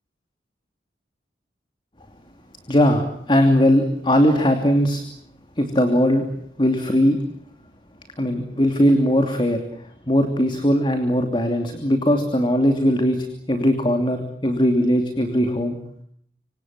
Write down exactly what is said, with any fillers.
Yeah, and well, all it happens if the world will free, I mean, will feel more fair, more peaceful, and more balanced because the knowledge will reach every corner, every village, every home.